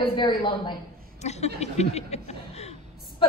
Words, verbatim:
It was very lonely.